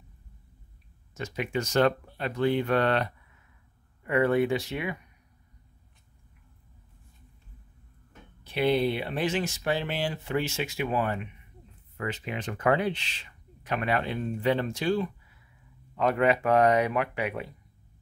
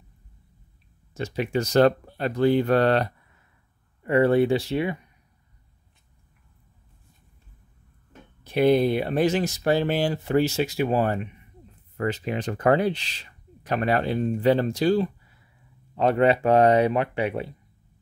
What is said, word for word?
Just picked this up, I believe, uh, early this year. Okay, Amazing Spider-Man three sixty-one. First appearance of Carnage, coming out in Venom two. Autographed by Mark Bagley.